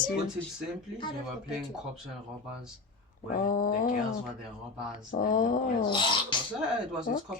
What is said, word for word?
Put it simply, they were playing cops and robbers, where oh. the girls were the robbers oh. and the boys were the cops. Yeah, it was his okay.